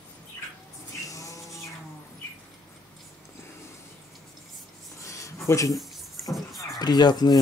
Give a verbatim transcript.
Очень приятные